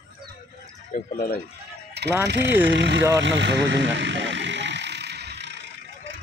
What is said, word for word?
Yang lain. Lahan sih biar nang kalau juga.